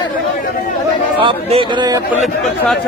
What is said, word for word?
आप देख रहे हैं पुलिस प्रशासन